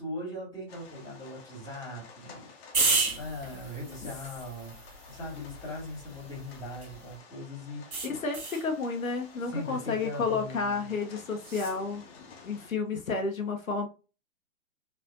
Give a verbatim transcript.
hoje ela tem aquela pegada do WhatsApp, né, rede social, sabe? Eles trazem essa modernidade para as coisas e... E sempre fica ruim, né? Nunca sempre consegue colocar ruim. Rede social em filme e série de uma forma